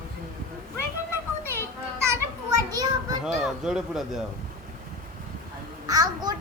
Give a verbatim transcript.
हाँ जोड़े पूरा दिया